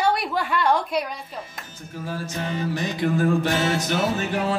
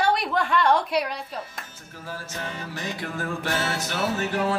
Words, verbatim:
Oh, wait, well, how? Okay, let's go. Took a lot of time to make a little bad. It's only going